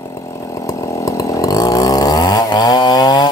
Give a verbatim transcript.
(no speech)